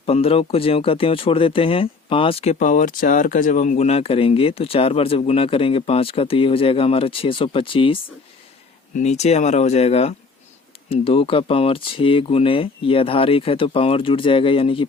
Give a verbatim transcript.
पंद्रह को ज्यों का त्यों छोड़ देते हैं। पाँच के पावर चार का जब हम गुना करेंगे तो चार बार जब गुना करेंगे पाँच का तो ये हो जाएगा हमारा छः सौ पच्चीस। नीचे हमारा हो जाएगा दो का पावर छः गुने, ये आधार एक है तो पावर जुड़ जाएगा यानी कि